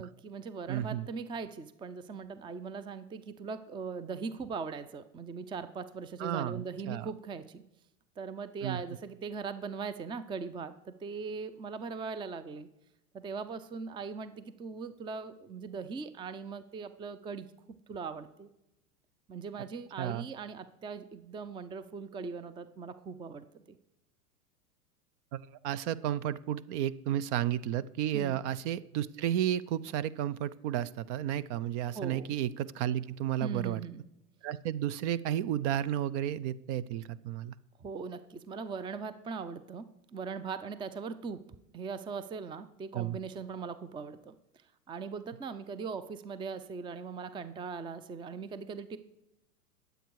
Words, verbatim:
की म्हणजे हं, वरण-भात हं. तर मी खायचीच. पण जसं म्हणतात आई मला सांगते, की "तुला अ, दही खूप आवडायचं." म्हणजे मी चार पाच वर्षाची झाल्यावर हां. दही मी अच्छा. खूप खायची. तर मग ते हं, आ हं. जसं की ते घरात बनवायचे ना कढी-भात, तर ते मला भरवायला लागले. तर तेव्हापासून आई म्हणते, की "तू तुला म्हणजे दही आणि मग ते आपलं कढी खूप तुला आवडते." म्हणजे माझी अच्छा. आई आणि आत्या एकदम वंडरफुल कढी बनवतात. मला खूप आवडतं ते. अ, असं कम्फर्ट फूड एक तुम्ही सांगितलत, की अ, हं. असे दुसरेही खूप सारे कम्फर्ट फूड असतात अ, नाही का? म्हणजे असं नाही, की हो. एकच खाल्ले की तुम्हाला हं, बरं हं, वाटतं. हं. तर असे दुसरे काही उदाहरणं वगैरे देता येतील का तुम्हाला? हो, नक्कीच. मला वरण-भात पण आवडतं. वरण-भात आणि त्याच्यावर तूप हे असं असेल ना, ते हां. कॉम्बिनेशन पण मला खूप आवडतं. आणि बोलतात ना, मी कधी ऑफिसमध्ये असेल आणि मग मला कंटाळा आला असेल आणि मी कधी-कधी टी